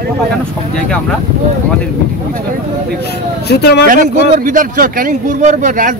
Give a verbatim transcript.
কেন সব জায়গায় আমরা আমাদের মিটিং মিছিল ক্যানিং পূর্ব বিধানসভা ক্যানিং পূর্ব